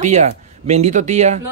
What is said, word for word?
Tía, bendito tía.